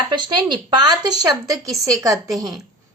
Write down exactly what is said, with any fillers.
प्रश्न है, निपात शब्द किसे कहते हैं?